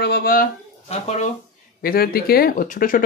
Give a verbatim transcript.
বাবা হাঁ করো ভেতরের দিকে ও ছোট ছোট